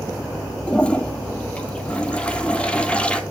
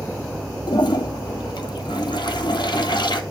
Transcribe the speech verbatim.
(no speech)